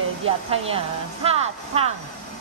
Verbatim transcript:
네 아탕이야. 사탕.